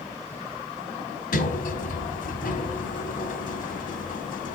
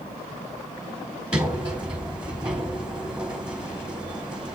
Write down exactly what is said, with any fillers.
(no speech)